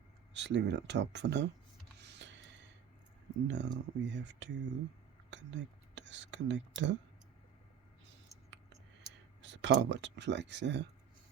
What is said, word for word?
Just leave it on top for now. Now we have to connect this connector. It's the power button flex, yeah.